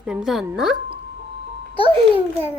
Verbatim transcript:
냄새 안 나? 또 냄새 나.